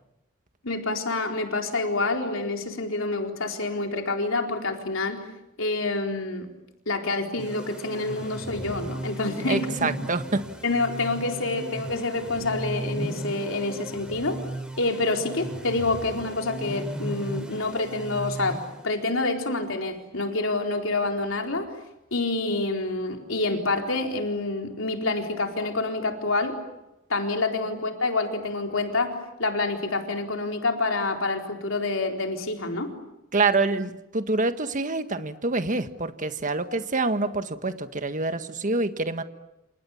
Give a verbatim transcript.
Me pasa, me pasa igual, en ese sentido me gusta ser muy precavida porque al final eh, la que ha decidido que estén en el mundo soy yo, ¿no? Entonces, exacto. Tengo, tengo, que ser, tengo que ser responsable en ese, en ese sentido, eh, pero sí que te digo que es una cosa que mmm, no pretendo, o sea, pretendo de hecho mantener, no quiero, no quiero abandonarla y, y en parte en mi planificación económica actual también la tengo en cuenta, igual que tengo en cuenta la planificación económica para, para el futuro de, de mis hijas, ¿no? Claro, el futuro de tus hijas y también tu vejez, porque sea lo que sea, uno por supuesto quiere ayudar a sus hijos y quiere mantener